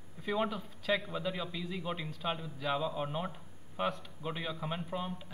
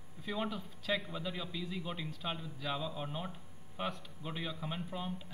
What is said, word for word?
If you want to check whether your P C got installed with Java or not, first go to your command prompt